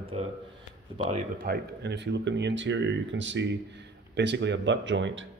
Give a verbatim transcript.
the, the body of the pipe. And if you look in the interior, you can see basically a butt joint